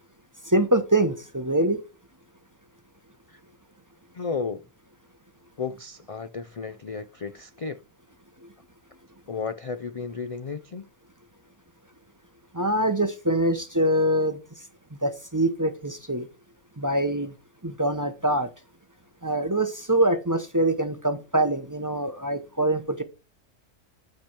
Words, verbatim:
Simple things, really. Oh, books are definitely a great escape. What have you been reading lately? I just finished uh, this, The Secret History by Donna Tartt. Uh, it was so atmospheric and compelling, you know, I couldn't put it.